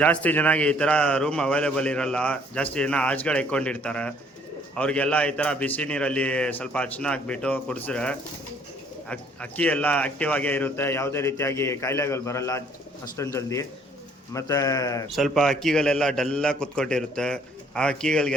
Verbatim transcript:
ಜಾಸ್ತಿ ಜನಗೆ ಈ ಥರ ರೂಮ್ ಅವೈಲೇಬಲ್ ಇರಲ್ಲ, ಜಾಸ್ತಿ ಜನ ಆಜ್ಗಳು ಇಟ್ಕೊಂಡಿರ್ತಾರೆ. ಅವ್ರಿಗೆಲ್ಲ ಈ ಥರ ಬಿಸಿ ನೀರಲ್ಲಿ ಸ್ವಲ್ಪ ಅಚ್ಚನ ಹಾಕ್ಬಿಟ್ಟು ಕುಡಿಸಿದ್ರೆ ಅಕ್ಕಿ ಎಲ್ಲ ಆ್ಯಕ್ಟಿವ್ ಆಗೇ ಇರುತ್ತೆ, ಯಾವುದೇ ರೀತಿಯಾಗಿ ಕಾಯಿಲೆಗಳು ಬರಲ್ಲ ಅಷ್ಟೊಂದು ಜಲ್ದಿ. ಮತ್ತು ಸ್ವಲ್ಪ ಅಕ್ಕಿಗಳೆಲ್ಲ ಡಲ್ಲಾಗಿ ಕುತ್ಕೊಂಡಿರುತ್ತೆ. ಆ ಅಕ್ಕಿಗಳಿಗೆ